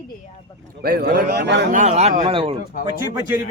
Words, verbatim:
પછી પછી